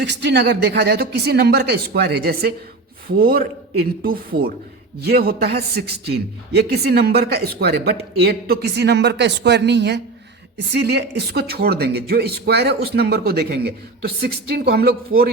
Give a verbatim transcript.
Sixteen अगर देखा जाए तो किसी नंबर का स्क्वायर है, जैसे फोर इंटू फोर ये होता है सिक्सटीन, ये किसी नंबर का स्क्वायर है, बट एट तो किसी नंबर का स्क्वायर नहीं है, इसीलिए इसको छोड़ देंगे, जो स्क्वायर है उस नंबर को देखेंगे। तो सिक्सटीन को हम लोग फोर